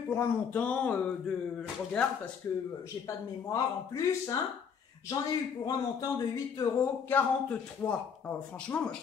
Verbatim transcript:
Pour un montant euh, de, je regarde parce que j'ai pas de mémoire en plus, hein. J'en ai eu pour un montant de huit euros quarante-trois. Alors franchement, moi je